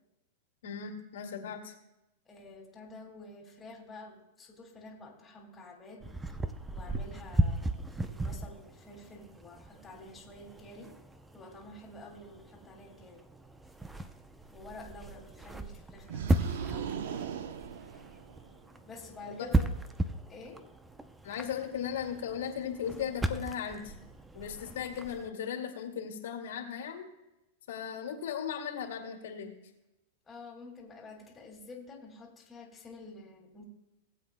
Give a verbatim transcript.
إمم، ما سمعت. آآ بتاع ده وفراخ بقى صدور فراخ باقطّعها مكعبات واعملها بصل فلفل واحط عليها شوية كاري، بيبقى طعمها حلو أوي لمّا بيتحط عليها كاري، وورق لورا بيخلّي الفراخ طعمها. بس وبعد كده إيه؟ أنا عايزة أقول لِك إن أنا المكونات اللي أنتِ قُلتيها ده كلّها عندي، باستثناء الجبنة الموتزاريلا فممكن نستغني عنها يعني، فممكن أقوم أعملها بعد ما أكلمِك. آه، ممكن بقى بعد كده الزبدة بنحط فيها كيسين ال